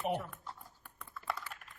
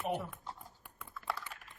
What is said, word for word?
Oh.